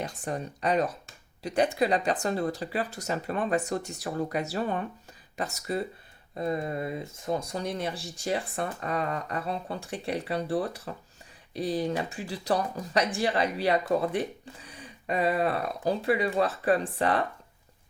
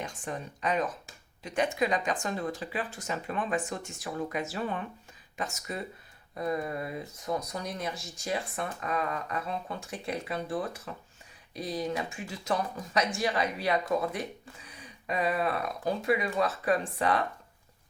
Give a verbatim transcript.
personne. Alors, peut-être que la personne de votre cœur, tout simplement, va sauter sur l'occasion, hein, parce que euh, son, son énergie tierce hein, a, a rencontré quelqu'un d'autre et n'a plus de temps, on va dire, à lui accorder. Euh, on peut le voir comme ça.